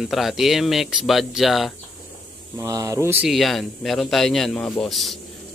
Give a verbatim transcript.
T M X, Badja, mga Rusi yan. Meron tayo niyan mga boss.